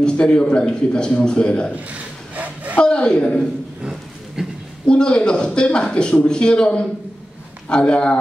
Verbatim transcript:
Ministerio de Planificación Federal. Ahora bien, uno de los temas que surgieron a la